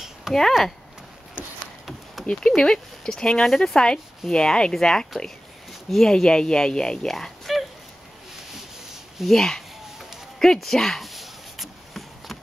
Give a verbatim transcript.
Yeah. You can do it. Just hang on to the side. Yeah, exactly. Yeah, yeah, yeah, yeah, yeah. Yeah. Good job.